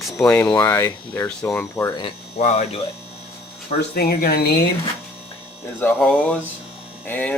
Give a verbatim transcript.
explain why they're so important while I do it. First thing you're going to need is a hose and